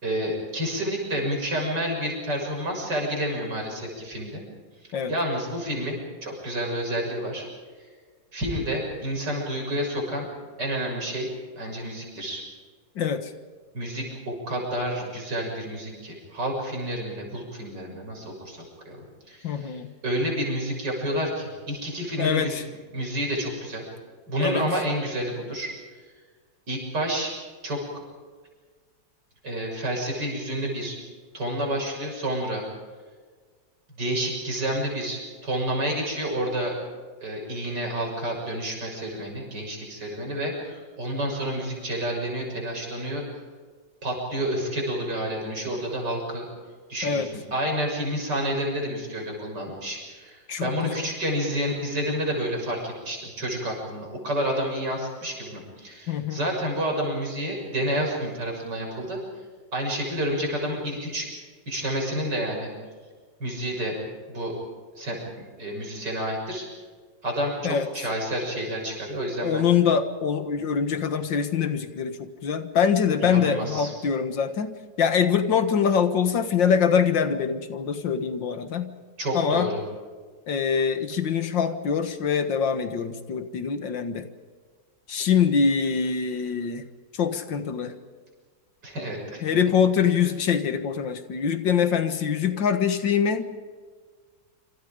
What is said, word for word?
Eee, kesinlikle mükemmel bir performans sergilemiyor maalesef ki filmde. Evet. Yalnız bu filmin çok güzel bir özelliği var. Filmde insanı duyguya sokan en önemli şey bence müziktir. Evet. Müzik o kadar güzel bir müzik ki. Halk filmlerinde, Buluk filmlerinde nasıl olursa okuyalım. Hı hı. Öyle bir müzik yapıyorlar ki. İlk iki filmin evet. müziği de çok güzel. Bunun evet. ama en güzeli budur. İlk baş çok e, felsefi, hüzünlü bir tonla başlıyor. Sonra değişik, gizemli bir tonlamaya geçiyor. Orada e, iğne, halka dönüşme serüveni, gençlik serüveni ve ondan sonra müzik celalleniyor, telaşlanıyor, patlıyor, öfke dolu bir hale dönüşüyor. Orada da halkı düşünüyor. Evet. Aynen filmin sahnelerinde de müzik öyle kullanılmış. Çok ben bunu güzel. Küçükken izleyen, izlediğimde de böyle fark etmiştim çocuk aklımda. O kadar adam iyi yansıtmış ki bunu. Zaten bu adamın müziği D N A filmi tarafından yapıldı. Aynı şekilde Örümcek Adam'ın ilk üç üçlemesinin de yani müziği de bu sen, e, müzisyene aittir. Adam çok evet. şaheser şeyler çıkarıyor. O yüzden onun ben... da o, Örümcek Adam serisinin de müzikleri çok güzel. Bence de ben de Hulk diyorum zaten. Ya Edward Norton'la Hulk olsa finale kadar giderdi benim için. Onu da söyleyeyim bu arada. Çok ama e, iki bin üç Hulk diyor ve devam ediyoruz. Stuart Little elendi. Şimdi çok sıkıntılı. Evet. Harry Potter yüz şey Harry Potter'dan çıktı. Yüzüklerin Efendisi Yüzük Kardeşliği mi?